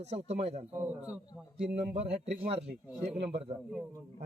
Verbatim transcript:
चौथं मैदान तीन नंबर हॅट्रिक मारली एक नंबरचा